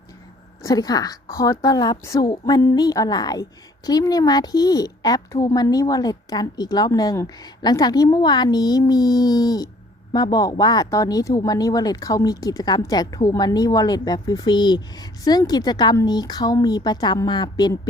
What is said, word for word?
สวัสดีค่ะขอต้อนรับสู่ Money ออนไลน์คลิปนี้มาที่แอป True Money Wallet กันอีกรอบหนึ่งหลังจากที่เมื่อวานนี้มีมาบอกว่าตอนนี้ True Money Wallet เขามีกิจกรรมแจก True Money Wallet แบบฟรีๆซึ่งกิจกรรมนี้เขามีประจำมาเป็น